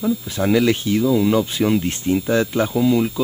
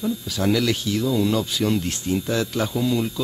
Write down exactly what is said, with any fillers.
bueno, pues han elegido una opción distinta de Tlajomulco,